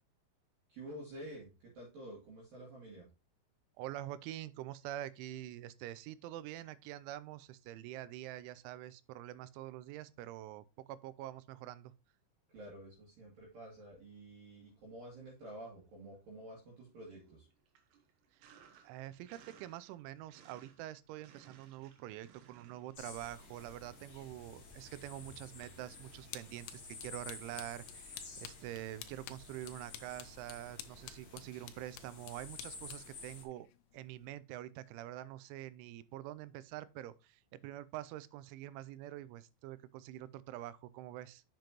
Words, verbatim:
¿Qué hubo, José? ¿Qué tal todo? ¿Cómo está la familia? Hola Joaquín, ¿cómo está aquí? Este, sí, todo bien, aquí andamos, este, el día a día, ya sabes, problemas todos los días, pero poco a poco vamos mejorando. Claro, eso siempre pasa. ¿Y cómo vas en el trabajo? ¿Cómo, cómo vas con tus proyectos? Eh, fíjate que más o menos ahorita estoy empezando un nuevo proyecto con un nuevo trabajo. La verdad tengo, es que tengo muchas metas, muchos pendientes que quiero arreglar. Este, quiero construir una casa, no sé si conseguir un préstamo. Hay muchas cosas que tengo en mi mente ahorita que la verdad no sé ni por dónde empezar, pero el primer paso es conseguir más dinero y pues tuve que conseguir otro trabajo. ¿Cómo ves?